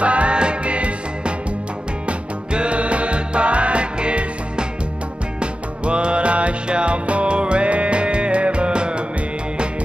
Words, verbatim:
Goodbye kiss, goodbye kiss, what I shall